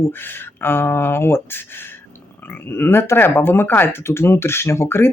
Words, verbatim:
От. Не треба, вимикайте тут внутрішнього критика.